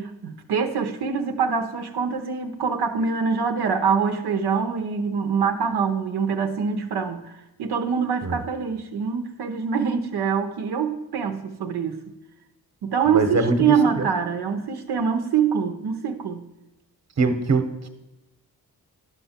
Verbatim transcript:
ter seus filhos e pagar suas contas e colocar comida na geladeira, arroz, feijão e macarrão e um pedacinho de frango. E todo mundo vai ficar feliz. Infelizmente, é o que eu penso sobre isso. Então é um Mas sistema, é cara, é um sistema, é um ciclo, um ciclo. Que, que,